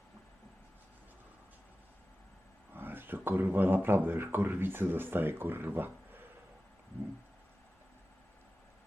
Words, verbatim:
Ale to kurwa naprawdę już kurwicy dostaje, kurwa.